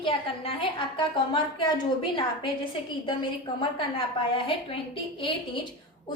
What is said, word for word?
क्या करना है, आपका कमर का जो भी नाप है, जैसे कि इधर मेरी कमर का नाप आया है अट्ठाईस इंच,